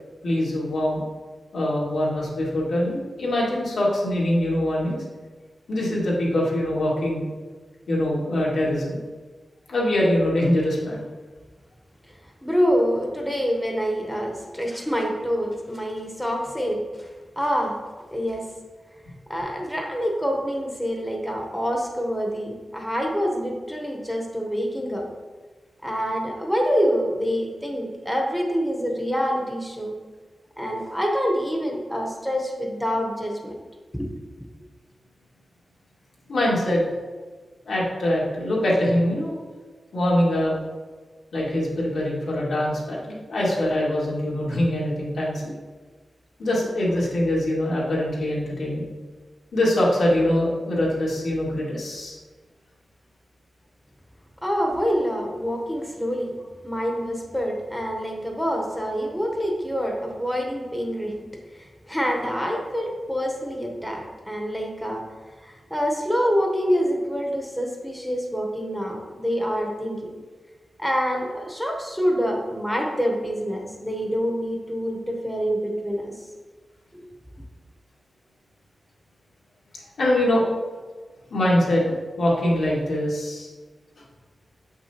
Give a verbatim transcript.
Please warm uh, warm us before turning. Imagine socks needing you know warnings. This is the peak of you know walking you know uh, terrorism. Uh, we are you know dangerous man. Bro, today when I uh, stretched my toes, my sock said, ah, yes, uh, dramatic opening scene like uh, Oscar worthy. I was literally just waking up. And why do you they think everything is a reality show? And I can't even uh, stretch without judgment. Mindset. Act act. Look at him. You know warming up like he's preparing for a dance battle. I swear I wasn't you know doing anything fancy. Just existing is you know apparently entertaining. These socks are you know ruthless you know critics. Oh, while uh, walking slowly, mine whispered, and like a boss, uh, you walk like you're avoiding paying rent. And I felt personally attacked, and like uh, uh, slow walking is equal to suspicious walking now, they are thinking. And shops should uh, mind their business, they don't need to interfere in between us. And you know mindset walking like this